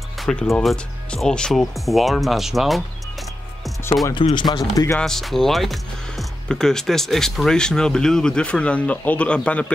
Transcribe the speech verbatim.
Freaking love it. It's also warm as well. So, and to you smash a big ass like, because this exploration will be a little bit different than the other abandoned places